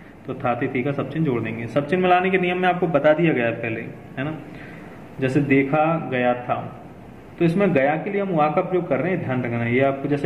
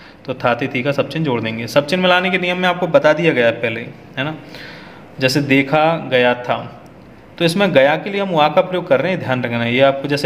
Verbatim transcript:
तो था तिथि का सब चिन्ह जोड़ देंगे। सब चिन्ह मिलाने के नियम में आपको बता दिया गया है पहले ही, है ना। जैसे देखा गया था, तो इसमें गया के लिए हम वहाँ का प्रयोग कर रहे हैं, ध्यान रखना। ये आपको जैसे